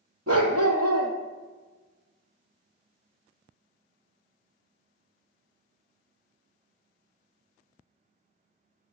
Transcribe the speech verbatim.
(no speech)